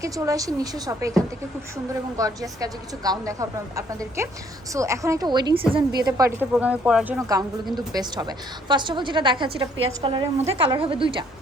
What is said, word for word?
চলে আসি নিশো শপে। এখান থেকে খুব সুন্দর এবং গর্জিয়াস কাজে কিছু গাউন দেখা আপনাদেরকে। সো এখন একটা ওয়েডিং সিজন, বিয়েতে পার্টিতে প্রোগ্রামে পরার জন্য গাউনগুলো কিন্তু বেস্ট হবে। ফার্স্ট অফ অল যেটা দেখাচ্ছি, এটা পেঁয়াজ কালারের মধ্যে, কালার হবে দুইটা,